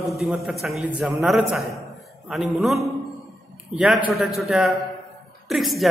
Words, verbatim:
बुद्धिमत्ता चांगली जमणारच आहे. आणि म्हणून या छोट्या छोट्या ट्रिक्स ज्या